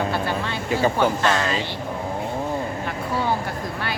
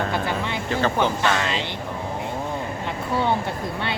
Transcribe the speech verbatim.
ก็จะไม้เกี่ยวกับความตายละโค้งก็คือไม้